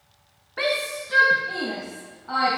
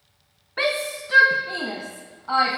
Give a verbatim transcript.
Mister Penis, I